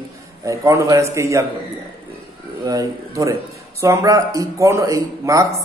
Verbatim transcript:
Corona ভাইরাসকে ইয়া ধরে। So আমরা এই করোনা এই মাস্ক